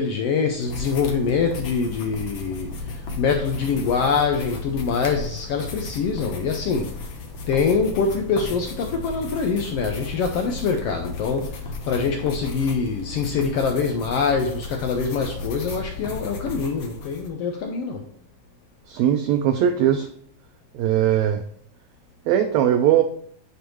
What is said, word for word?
inteligências, o desenvolvimento de, de método de linguagem e tudo mais, esses caras precisam. E assim, tem um corpo de pessoas que está preparado para isso, né? A gente já está nesse mercado, então para a gente conseguir se inserir cada vez mais, buscar cada vez mais coisa, eu acho que é o, é o caminho, não tem, não tem outro caminho não. Sim, sim, com certeza. É, é então, eu vou